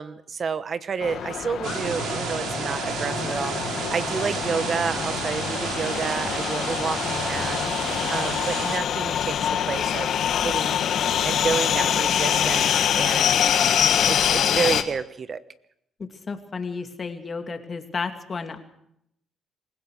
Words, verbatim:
Um, so I try to I still will do even though it's not aggressive at all, I do, like, yoga, I'll try to do the yoga, I do a little walking mat, um, but nothing takes the place of hitting and building that resistance, and it's it's very therapeutic. It's so funny you say yoga 'cause that's when